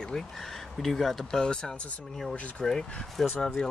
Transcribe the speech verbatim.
We do got the Bose sound system in here, which is great. We also have the